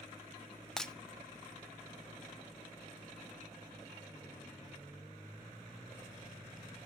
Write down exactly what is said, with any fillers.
(no speech)